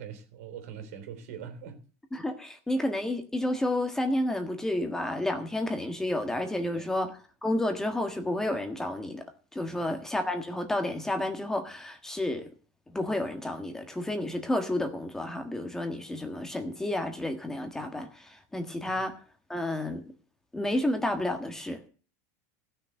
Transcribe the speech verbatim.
我我可能闲出屁了。你可能一一周休三天可能不至于吧，两天肯定是有的，而且就是说工作之后是不会有人找你的，就是说下班之后到点下班之后是不会有人找你的，除非你是特殊的工作哈，比如说你是什么审计啊之类，可能要加班，那其他嗯没什么大不了的事。